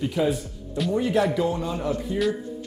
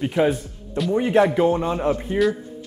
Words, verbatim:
because the more you got going on up here,